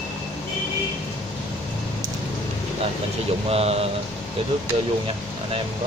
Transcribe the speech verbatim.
Đây, mình sử dụng uh, cái thước vuông nha anh em.